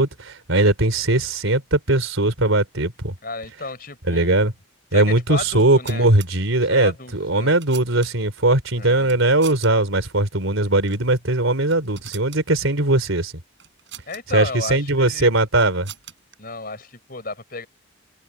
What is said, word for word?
ainda tem sessenta pessoas pra bater, pô. Cara, então, tipo... Tá ligado? É, é muito tipo soco, adulto, né? Mordida. É, adulto, homens adultos, assim, forte. Então é. não é usar os mais fortes do mundo nas bodybuilders, mas tem homens adultos, assim. Vamos dizer que é cem de você, assim. É, então, você acha que cem de você que... matava? Não, acho que, pô, dá pra pegar